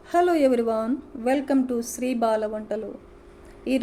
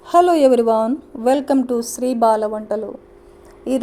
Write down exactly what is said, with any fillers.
Hello everyone, welcome to Shri బాల వంటలు.